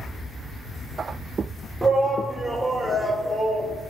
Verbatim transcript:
Go off to your heart, asshole.